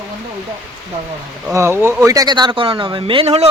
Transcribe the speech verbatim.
ওইটাকে দাঁড় করানো হবে, মেন হলো